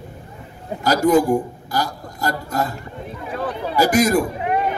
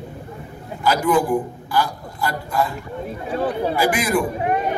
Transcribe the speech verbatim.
Aduogo, a, a, a, Ebiro.